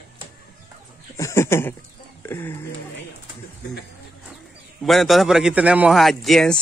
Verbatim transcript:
Bueno, entonces por aquí tenemos a Jens